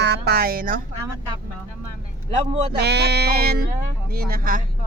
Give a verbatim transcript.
ไปเนาะเอามากลับเนาะแล้วมัวแต่แมนนี่นะคะ